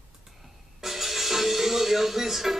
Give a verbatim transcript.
Can you let me out, please?